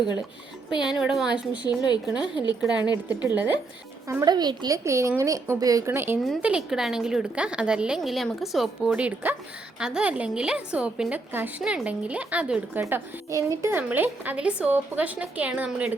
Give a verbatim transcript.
അപ്പോൾ ഞാനിവിടെ വാഷിംഗ് മെഷീനിൽ ഒഴിക്കണ ലിക്വിഡാണ് എടുത്തിട്ടുള്ളത്. നമ്മുടെ വീട്ടിൽ ക്ലീനിങ്ങിന് ഉപയോഗിക്കുന്ന എന്ത് ലിക്വിഡാണെങ്കിലും എടുക്കാം. അതല്ലെങ്കിൽ നമുക്ക് സോപ്പ് പൊടി എടുക്കാം. അതോ അല്ലെങ്കിൽ സോപ്പിൻ്റെ കഷ്ണം ഉണ്ടെങ്കിൽ അതും എടുക്കാം കേട്ടോ. എന്നിട്ട് നമ്മൾ അതിൽ സോപ്പ് കഷ്ണമൊക്കെയാണ് നമ്മൾ എടുക്കുന്നത്.